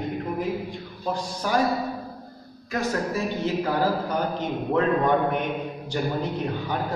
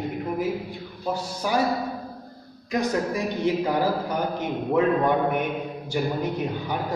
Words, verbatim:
hit हो गई और शायद कह सकते हैं कि ये कारण था कि वर्ल्ड वॉर में जर्मनी के हार का